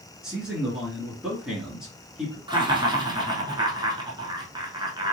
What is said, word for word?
Seizing the violin with both hands, he